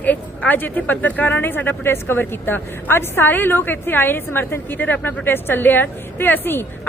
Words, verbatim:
ਅੱਜ ਇੱਥੇ ਪੱਤਰਕਾਰਾਂ ਨੇ ਸਾਡਾ ਪ੍ਰੋਟੈਸਟ ਕਵਰ ਕੀਤਾ। ਅੱਜ ਸਾਰੇ ਲੋਕ ਇੱਥੇ ਆਏ ਨੇ, ਸਮਰਥਨ ਕੀਤੇ ਤੇ ਆਪਣਾ ਪ੍ਰੋਟੈਸਟ ਚੱਲਿਆ ਤੇ ਅਸੀਂ